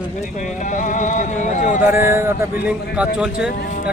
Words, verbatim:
ওধারে একটা বিল্ডিং কাজ চলছে।